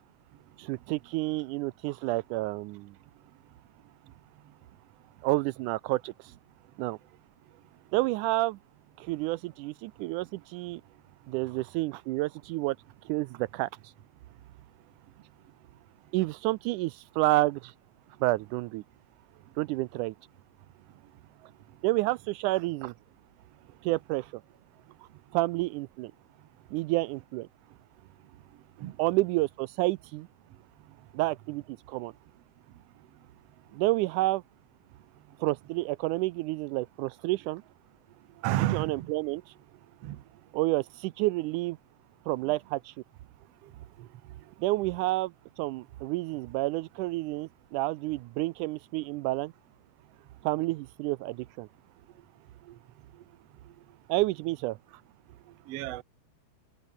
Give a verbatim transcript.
to taking you know things like um all these narcotics. Now then we have curiosity. You see, curiosity. There's the saying, curiosity what kills the cat. If something is flagged bad, don't do it. Don't even try it. Then we have social reasons, peer pressure, family influence, media influence, or maybe your society. That activity is common. Then we have frustra- economic reasons like frustration due to unemployment, or you're seeking relief from life hardship. Then we have some reasons, biological reasons that has to do with brain chemistry imbalance, family history of addiction. Are you with me, sir? Yeah.